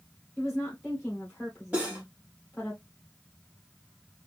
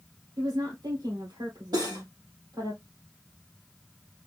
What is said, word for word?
He was not thinking of her position, but of